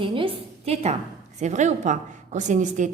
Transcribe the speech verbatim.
Cosinus θ. C'est vrai ou pas? Cosinus θ